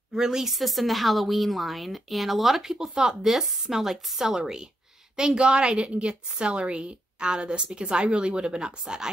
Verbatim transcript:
released this in the Halloween line, and a lot of people thought this smelled like celery. Thank God I didn't get celery out of this, because I really would have been upset. I